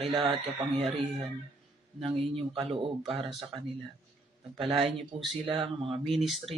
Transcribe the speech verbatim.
lahat kapangyarihan ng inyong kaloob para sa kanila. Pagpalain niyo po sila, ang mga ministry